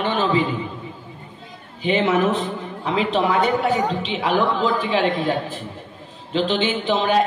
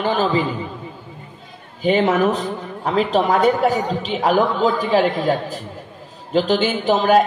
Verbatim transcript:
নবীনী, হে মানুষ, আমি তোমাদের কাছে দুটি আলোক পত্রিকা রেখে যাচ্ছি। যতদিন তোমরা